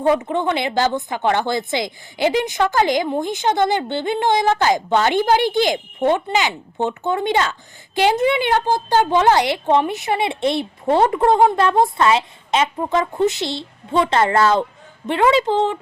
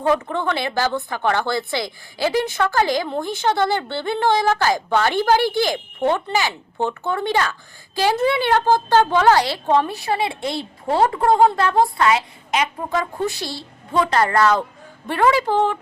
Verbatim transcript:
Vote গ্রহণের ব্যবস্থা করা হয়েছে। এদিন সকালে মহিষাদলের বিভিন্ন এলাকায় বাড়ি বাড়ি গিয়ে ভোট নেন ভোট কর্মীরা। কেন্দ্রীয় নিরাপত্তার বলয়ে কমিশনের এই ভোট গ্রহণ ব্যবস্থায় এক প্রকার খুশি ভোটাররাও। Bureau report.